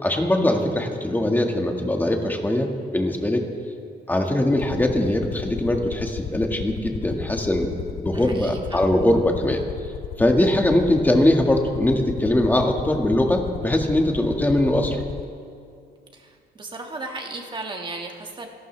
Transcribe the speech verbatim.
عشان برضه على فكرة حتّة اللغة ديّة لمّا بتبقى ضعيفة شوية بالنسبة لِك، على فكرة دي من الحاجات اللي هي بتخلّيكِ برضه تحسّي بقلق شديد جدًا، حاسّة إن بغُربة على الغُربة كمان. فدي حاجة ممكن تعمليها برضه، إن أنتِ تتكلّمي معاه أكتر باللغة، بحيث إن أنتِ تلقطيها منّه أسرع. بصراحة ده حقيقي فعلًا، يعني حاسة